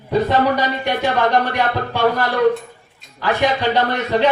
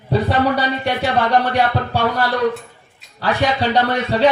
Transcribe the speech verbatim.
बिरसा मुंडांनी त्याच्या भागामध्ये आपण पाहून आलो. आशिया खंडामध्ये सगळ्या